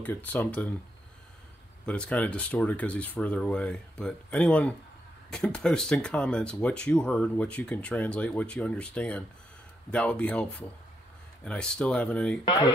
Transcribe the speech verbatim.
look at something, but it's kind of distorted because he's further away. But anyone can post in comments what you heard, what you can translate, what you understand. That would be helpful. And I still haven't any...